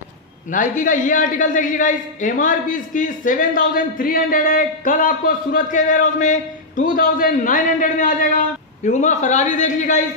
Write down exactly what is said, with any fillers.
Nike का ये article देखिए गाइस, एमआरपी इसकी सेवन थाउजेंड थ्री हंड्रेड है, कल आपको सूरत के वेयर हाउस में टू थाउजेंड नाइन हंड्रेड में आ जाएगा। प्यूमा फरारी देख लीजिए गाइस,